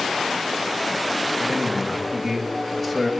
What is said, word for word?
Ganun ba? Sige, sir.